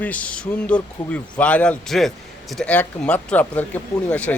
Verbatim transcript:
খুবই সুন্দর খুবই ভাইরাল ড্রেস যেটা একমাত্র আপনাদেরকে পূর্ণিমা শাড়ি